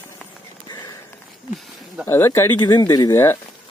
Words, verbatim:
அதான் கடிக்குதுன்னு தெரியுது.